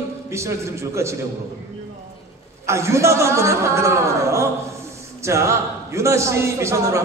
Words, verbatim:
미션을 드리면 좋을까? 진행으로. 아, 유나도 한번 해달라고 하네요. 자, 유나 씨 미션으로